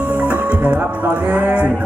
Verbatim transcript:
นะครับตอนนี้